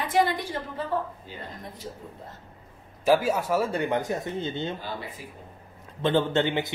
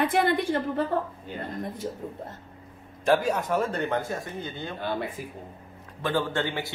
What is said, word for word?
Aceh nanti juga berubah kok. Ya. Nanti juga berubah. Tapi asalnya dari mana sih aslinya jadinya? Uh, Meksiko. Benar dari Meksiko.